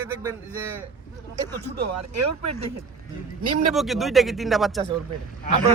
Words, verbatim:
দেখবেন যে এত ছোট আর এর পেট দেখেন নিম্নে বকে দুইটা কি তিনটা বাচ্চা আছে ওর পেটে।